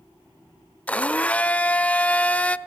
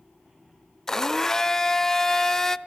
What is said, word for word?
(no speech)